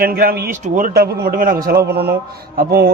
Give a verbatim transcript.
Ten gram east ஒரு டப்புக்கு மட்டுமே நாங்கள் செலவு பண்ணணும். அப்போ